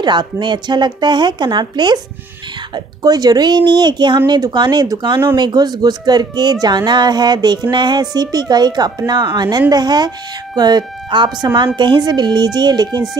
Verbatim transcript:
रात में अच्छा लगता है कनॉट प्लेस। कोई ज़रूरी नहीं है कि हमने दुकानें दुकानों में घुस घुस करके जाना है, देखना है। सीपी का एक अपना आनंद है, आप सामान कहीं से भी लीजिए लेकिन